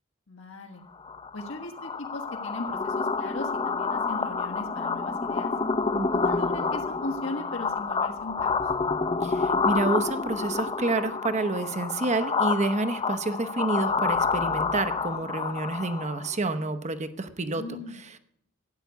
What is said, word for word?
Vale. Pues yo he visto equipos que tienen procesos claros y también hacen reuniones para nuevas ideas. ¿Cómo logran que eso funcione pero sin volverse un caos? Mira, usan procesos claros para lo esencial y dejan espacios definidos para experimentar, como reuniones de innovación o proyectos piloto. Mm.